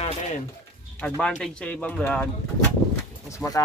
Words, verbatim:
natin. Advantage sa ibang brand, mas mataas